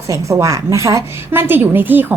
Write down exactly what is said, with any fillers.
แสงสว่างนะคะมันจะอยู่ในที่ของ